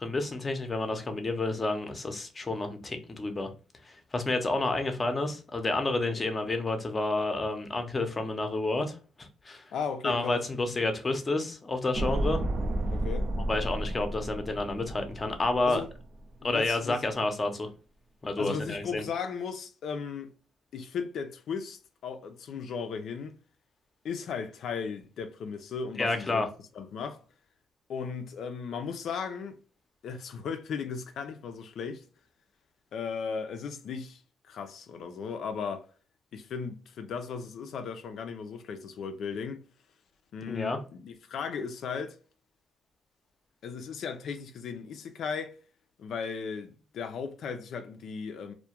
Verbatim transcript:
prämissentechnisch, wenn man das kombiniert, würde ich sagen, ist das schon noch ein Ticken drüber. Was mir jetzt auch noch eingefallen ist, also der andere, den ich eben erwähnen wollte, war ähm, Uncle from Another World. Ah, okay. Äh, weil es ein lustiger Twist ist auf das Genre. Okay. Wobei ich auch nicht glaube, dass er mit den anderen mithalten kann. Aber, also, oder ja, sag erstmal was dazu. Weil du also, hast was ich grob sagen muss, ähm, ich finde, der Twist zum Genre hin ist halt Teil der Prämisse und was ja, klar. interessant macht. Und ähm, man muss sagen, das Worldbuilding ist gar nicht mal so schlecht. Äh, es ist nicht krass oder so, aber ich finde, für das, was es ist, hat er schon gar nicht mal so schlechtes Worldbuilding. Hm. Ja. Die Frage ist halt, also es ist ja technisch gesehen ein Isekai, weil der Hauptteil sich halt um die ähm,